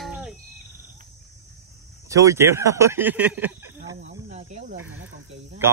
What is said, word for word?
Xui chịu thôi. Không, ổng kéo lên mà nó còn chì đó. Còn